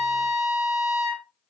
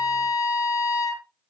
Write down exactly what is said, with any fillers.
(no speech)